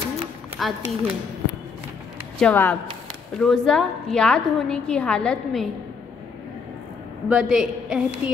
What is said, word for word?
आती है? जवाब, रोज़ा याद होने की हालत में बदएहतियाती